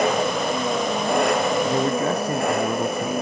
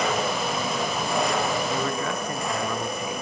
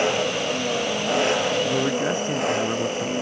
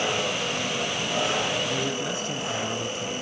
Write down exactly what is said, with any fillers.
Muy classy and beautiful.